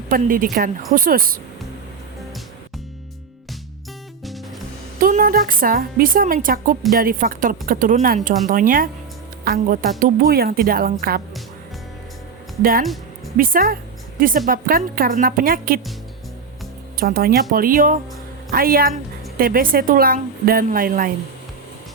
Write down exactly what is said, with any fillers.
pendidikan khusus. Tunadaksa bisa mencakup dari faktor keturunan, contohnya anggota tubuh yang tidak lengkap, dan bisa disebabkan karena penyakit, contohnya polio, ayan, T B C tulang, dan lain-lain.